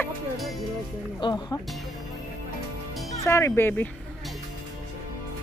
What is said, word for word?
Oh. Sorry, baby.